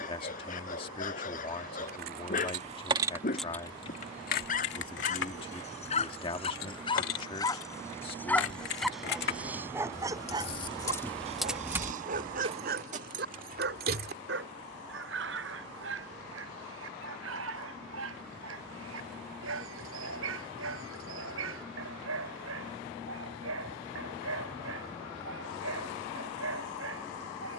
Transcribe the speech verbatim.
ascertain the spiritual wants of the Warlite Tokpak tribe with a view to the establishment of the church, school,